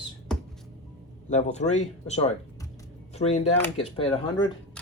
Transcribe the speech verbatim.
Level three, sorry, three and down gets paid one hundred.